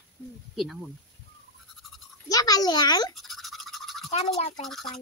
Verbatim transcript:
กลิ่นองุ่นย่าปลาเหลืองย่าไม่ยอมแปรงฟัน